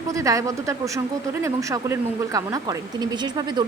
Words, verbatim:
প্রতি দায়বদ্ধতার প্রসঙ্গও তোলেন এবং সকলের মঙ্গল কামনা করেন। তিনি বিশেষভাবে